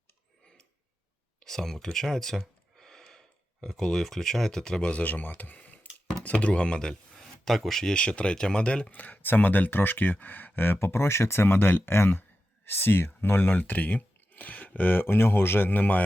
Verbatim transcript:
Сам виключається. Коли включаєте, треба зажимати. Це друга модель. Також є ще третя модель. Ця модель трошки попроще. Це модель ен сі нуль нуль три. У нього вже немає